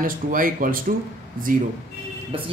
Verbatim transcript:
Minus two I equals to zero. बस